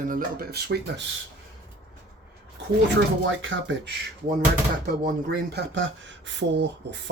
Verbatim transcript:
and a little bit of sweetness. Quarter of a white cabbage, one red pepper, one green pepper, four or five